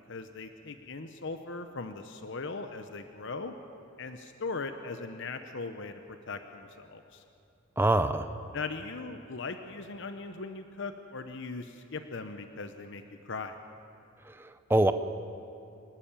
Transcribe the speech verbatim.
because they take in sulfur from the soil as they grow and store it as a natural way to protect themselves. Ah. Now, do you like using onions when you cook, or do you skip them because they make you cry? Oh,